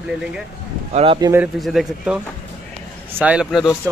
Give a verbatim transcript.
ले लेंगे। और आप ये मेरे पीछे देख सकते हो, साहिल अपने दोस्त से